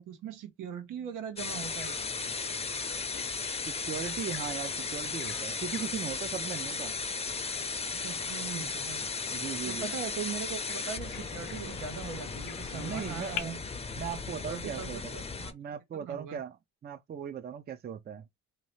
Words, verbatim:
तो उसमें सिक्योरिटी वगैरह जमा होता है। सिक्योरिटी, हाँ यार सिक्योरिटी होता है, किसी किसी में होता है, सब में नहीं होता। जी जी पता है, कोई मेरे को पता है सिक्योरिटी ज़्यादा हो जाती है। नहीं मैं आपको बता रहा हूँ क्या होता है, मैं आपको बता रहा हूँ क्या मैं आपको वही बता रहा हूँ कैसे होता है।